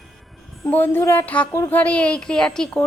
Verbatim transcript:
বন্ধুরা, ঠাকুর ঘরে এই ক্রিয়াটি